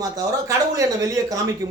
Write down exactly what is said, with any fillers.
தவிர கடவுள் என்னை வெளியே காமிக்கும்